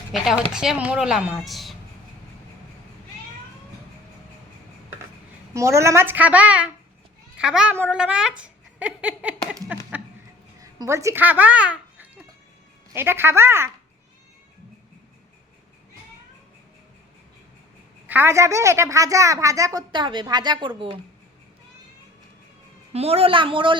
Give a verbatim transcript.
এটা হচ্ছে মোরলা মাছ। মোরলা মাছ খাবা? খাবা মোরলা মাছ? বলছি খাবা? এটা খাবা? খাওয়া যাবে? এটা ভাজা ভাজা করতে হবে, ভাজা করব। মোরলা মোরলা